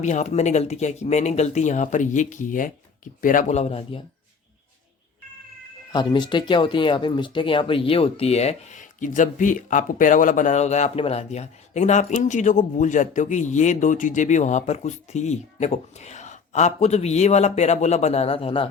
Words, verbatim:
अब यहाँ पे मैंने गलती क्या की, मैंने गलती यहाँ पर ये की है कि पैराबोला बना दिया। हाँ, तो मिस्टेक क्या होती है यहाँ पे, मिस्टेक यहाँ पर ये होती है कि जब भी आपको पैराबोला बनाना होता है आपने बना दिया, लेकिन आप इन चीज़ों को भूल जाते हो कि ये दो चीज़ें भी वहाँ पर कुछ थी। देखो, आपको जब ये वाला पैराबोला बनाना था ना,